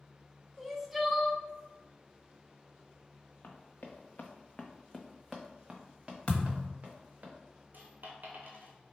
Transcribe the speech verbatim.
Please don't.